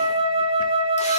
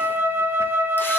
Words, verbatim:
(no speech)